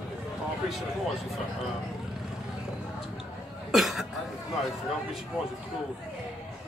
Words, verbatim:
I'll be surprised if that. Um, no, I'll be surprised if Claude